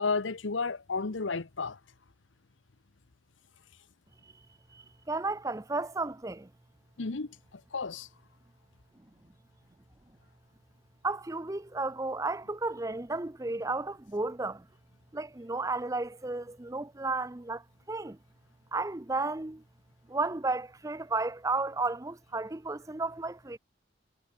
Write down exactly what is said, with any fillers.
uh, that you are on the right path. Can I confess something? Hmm. Of course. A few weeks ago, I took a random trade out of boredom. Like, no analysis, no plan, nothing. And then one bad trade wiped out almost thirty percent of my creativity.